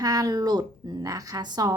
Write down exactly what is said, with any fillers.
ห้าหลุดนะคะสอง